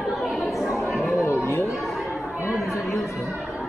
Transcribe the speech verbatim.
Oh, real? Oh, these are real, sir.